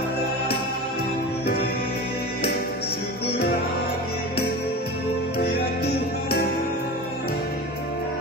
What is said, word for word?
(no speech)